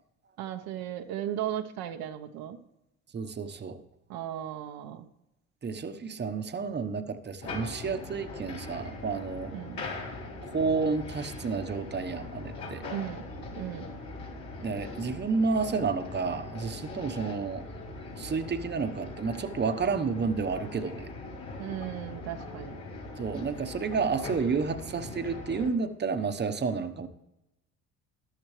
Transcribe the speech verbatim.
ああ、そういう運動の機会みたいなこと？そうそうそう。ああで、正直さ、あのサウナの中ってさ、蒸し暑いけんさ、まあ、あのー、うん、高温多湿な状態やん、あれって。うん、で、自分の汗なのか、それともその、水滴なのかって、まあ、ちょっとわからん部分ではあるけどね。うん、うん、確かに。そう、なんかそれが汗を誘発させてるっていうんだったら、まあ、それはそうなのかも